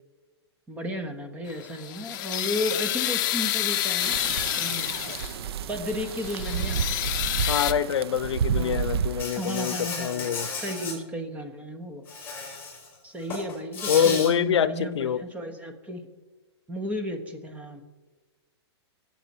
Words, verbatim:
बढ़िया गाना भाई, ऐसा नहीं है। और वो आई थिंक उसका भी क्या है, बद्री की दुल्हनिया। हाँ राइट राइट, बद्री की दुनिया में तू मैं सही, उसका ही गाना है वो। सही है भाई। और मूवी भी अच्छी थी वो। चॉइस है आपकी, मूवी भी अच्छी थी हाँ।